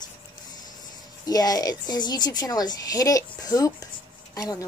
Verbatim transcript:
Yeah, it, his YouTube channel is Hit It Poop. I don't know.